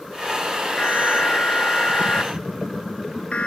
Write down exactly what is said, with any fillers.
(no speech)